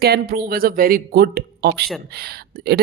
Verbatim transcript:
can prove as a very good option. It